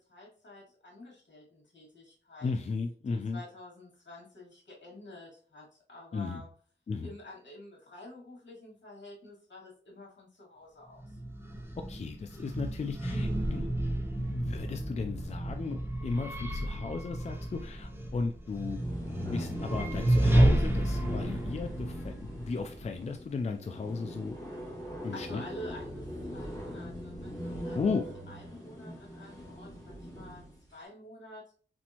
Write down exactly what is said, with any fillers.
Mhm, die mhm. zweitausendzwanzig geendet hat. Mhm, Aber mhm. im an im freiberuflichen Verhältnis war das immer von zu Hause aus. Okay, das ist natürlich du würdest du denn sagen, immer von zu Hause aus, sagst du, und du bist aber dein Zuhause, das variiert, du ver wie oft veränderst du denn dein Zuhause so im Also, Schnitt? alle einzelnen also, manchmal Oh. auch einen Monat an einem Ort, manchmal zwei Monat